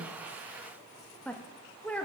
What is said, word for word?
What?